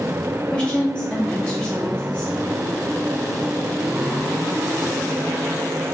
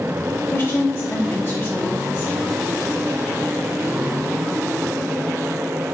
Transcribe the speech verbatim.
Questions and answers are